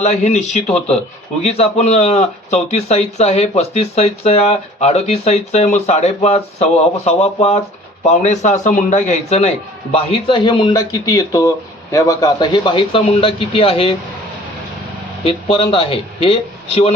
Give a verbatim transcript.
हे निश्चित होतं. उगीच आपण चौतीस साईजचं आहे, पस्तीस साईजचं आहे, अडतीस साईजचं आहे, मग साडेपाच सव्वा सव्वा पाच पावणे सहा असं मुंडा घ्यायचं नाही. बाहीचा हे मुंडा किती येतो हे बघा. आता हे बाहीचा मुंडा किती आहे, इथपर्यंत आहे. हे शिवण